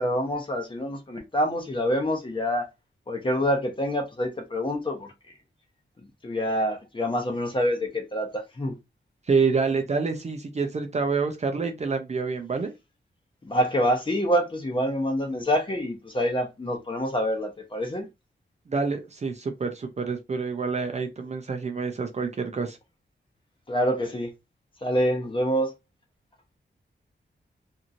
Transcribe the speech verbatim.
vamos a, si no nos conectamos y la vemos y ya cualquier duda que tenga, pues ahí te pregunto porque tú ya, tú ya más o menos sabes de qué trata. Sí, dale, dale, sí, si quieres ahorita voy a buscarla y te la envío bien, ¿vale? Va que va, sí, igual pues igual me mandas mensaje y pues ahí la, nos ponemos a verla, ¿te parece? Dale, sí, súper, súper, espero igual ahí, ahí tu mensaje y me dices cualquier cosa. Claro que sí. Sale, nos vemos.